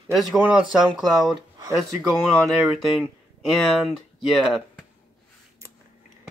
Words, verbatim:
It's going on SoundCloud. It's going on everything. And yeah.